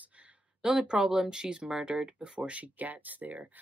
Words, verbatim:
The only problem, she's murdered before she gets there.